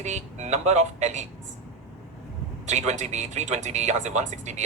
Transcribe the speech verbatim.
the number of alleles three twenty B, three twenty B, यहाँ से one sixty B